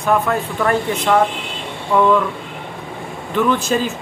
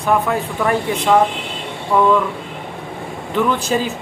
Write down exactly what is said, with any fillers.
सफाई सुथराई के साथ और दुरूद शरीफ